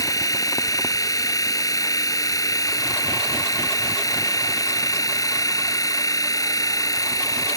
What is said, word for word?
(no speech)